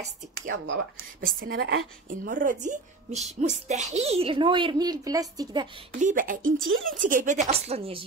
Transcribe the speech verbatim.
بلاستيك، يلا بقى. بس انا بقى المره دي مش مستحيل ان هو يرمي لي البلاستيك ده. ليه بقى؟ انت ايه اللي انت جايباه ده اصلا يا جي؟